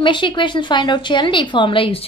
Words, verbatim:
mesh equation find out చేయాలంటే ఈ formula use